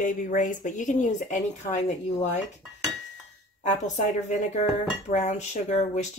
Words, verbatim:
Baby Ray's, but you can use any kind that you like. Apple cider vinegar, brown sugar, wish